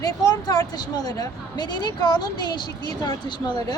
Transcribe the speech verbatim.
reform tartışmaları, medeni kanun değişikliği tartışmaları,